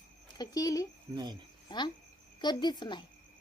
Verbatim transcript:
का केली नाही हा कधीच नाही.